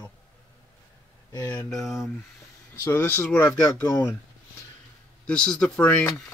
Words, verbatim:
And um, so this is what I've got going. This is the frame.